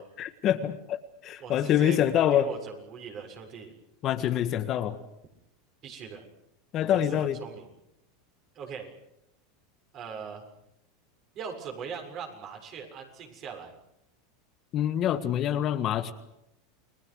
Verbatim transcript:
我完全没直接想到啊，给我者无疑了，兄弟，完全没想到啊。必须的，来，到你，到你。聪明。OK， 呃，要怎么样让麻雀安静下来？嗯，要怎么样让麻雀